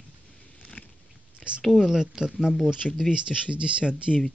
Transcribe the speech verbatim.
Стоил этот наборчик двести шестьдесят девять